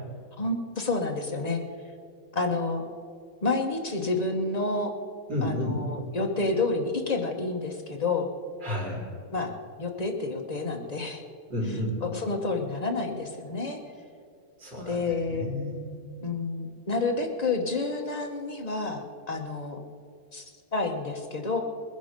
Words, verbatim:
ほんとそうなんですよね。あの、毎日自分の、うんあうん。の、予定通りに行けばいいんですけど、はい。まあ、予定って予定なんで、うんうん。その通りにならないんですよね。そうなんですで、ね。うん、なるべく柔軟には、あの、したいんですけど